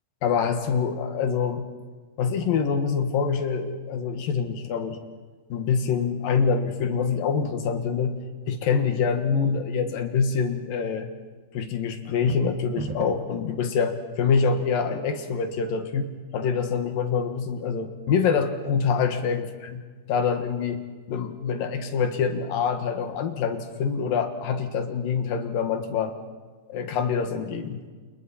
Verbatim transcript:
Aber hast du, also, was ich mir so ein bisschen vorgestellt, also ich hätte mich, glaube ich, ein bisschen einsam gefühlt. Und was ich auch interessant finde, ich kenne dich ja nun jetzt ein bisschen äh, durch die Gespräche natürlich auch. Und du bist ja für mich auch eher ein extrovertierter Typ. Hat dir das dann nicht manchmal so ein bisschen, also mir wäre das brutal schwer gefallen, da dann irgendwie mit, mit einer extrovertierten Art halt auch Anklang zu finden? Oder hatte ich das im Gegenteil sogar manchmal, äh, kam dir das entgegen?